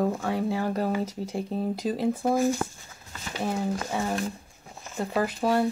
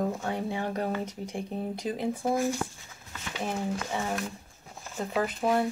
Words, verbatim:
So I'm now going to be taking two insulins, and um, the first one